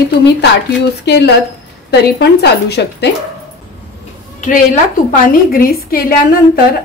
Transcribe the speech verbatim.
तुम्ही ताट यूज केलं तरी पण चालू शकते। ट्रेला तुपाने ग्रीस केल्यानंतर